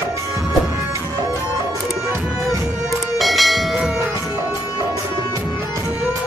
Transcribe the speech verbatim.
(no speech)